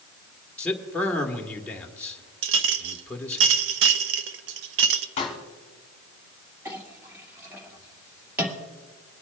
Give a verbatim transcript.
Sit firm when you dance. And he put his head.